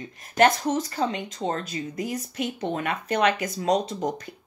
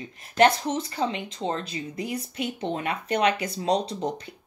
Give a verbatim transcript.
That's who's coming towards you. These people, and I feel like it's multiple people.